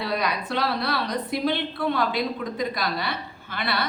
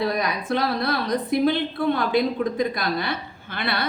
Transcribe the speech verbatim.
ஆக்சுவலாக வந்து அவங்க சிமில்க்கும் அப்படின்னு கொடுத்துருக்காங்க. ஆனால்